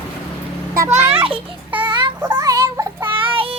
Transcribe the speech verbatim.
ต่อไปเธอเอาคู่เองมาใส่